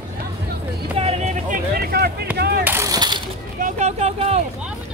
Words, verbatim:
You got it, David. Finish hard, finish hard. Go, go, go, go.